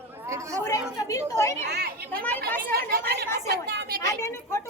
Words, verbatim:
તમારી પાસે તમારી પાસે આ બેન ખોટું